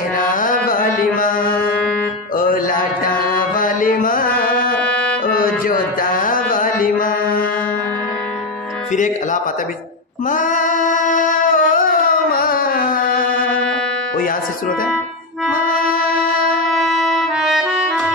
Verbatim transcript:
वाली माँ ओ लाटा वाली माँ ओ जोता वाली माँ। फिर एक अलाप आता भी माँ ओ माँ, वो यहाँ से शुरू होता है।